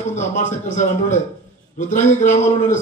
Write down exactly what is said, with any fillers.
Ammar Shankar sir అంటే రుద్రంగి గ్రామంలో